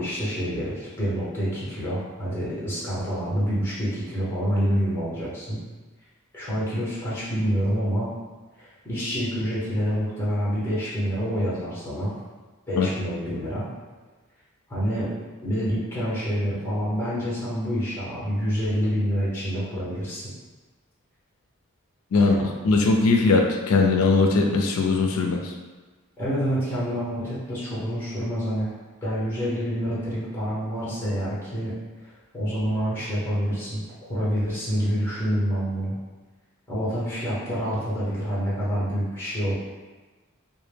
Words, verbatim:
İşte şeyde bir nokta iki kilo, hadi ıskartalandı bir buçuk iki kilo falan alüminyum alacaksın. Şu an kilosu kaç bilmiyorum ama işçilik ücretiyle muhtemelen bir beş bin lira o yazar sana. beş bin bin lira. Hani bir de dükkan şeyleri falan, bence sen bu işi abi yüz elli bin lira içinde kurabilirsin. Yani aslında çok iyi fiyat. Kendini amorti etmesi çok uzun sürmez. Evet evet, kendini amorti etmesi çok uzun sürmez hani. Yani yüz elli bin lira direkt paran varsa eğer ki o zaman bir şey yapabilirsin, kurabilirsin gibi düşündüm ben bunu. Ama tabii fiyatlar artabilir, her ne kadar büyük bir şey olur.